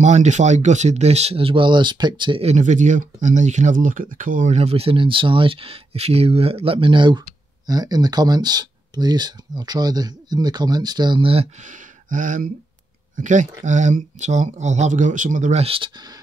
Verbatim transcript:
mind if I gutted this as well as picked it in a video, and then you can have a look at the core and everything inside. If you uh, let me know uh, in the comments, please. I'll try the in the comments down there. Um, okay, um, so I'll, I'll have a go at some of the rest